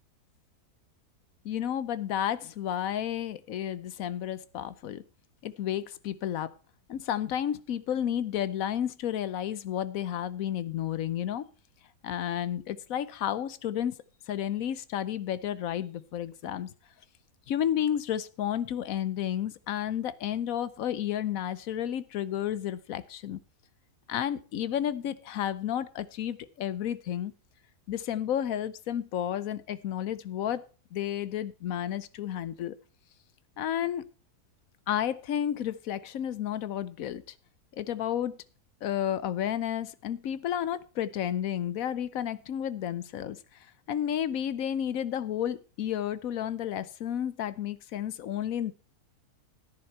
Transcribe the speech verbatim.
You know, but that's why uh, December is powerful. It wakes people up. And sometimes people need deadlines to realize what they have been ignoring, you know? And it's like how students suddenly study better right before exams. Human beings respond to endings, and the end of a year naturally triggers reflection. And even if they have not achieved everything, December helps them pause and acknowledge what they did manage to handle. And I think reflection is not about guilt. It's about uh, awareness, and people are not pretending. They are reconnecting with themselves. And maybe they needed the whole year to learn the lessons that make sense only